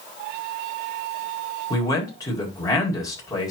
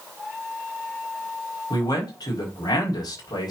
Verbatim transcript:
We went to the grandest place